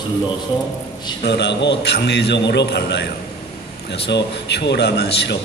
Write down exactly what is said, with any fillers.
넣어서 시럽하고 당의정으로 발라요. 그래서 효라는 시럽